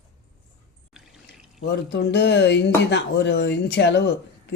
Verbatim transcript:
ஒரு துண்டு இஞ்சி தான், ஒரு இன்ச்சு அளவு